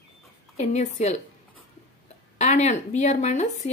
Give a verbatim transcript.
N S L. Anion, Br minus